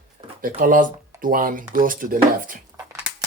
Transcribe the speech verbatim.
The colored one goes to the left.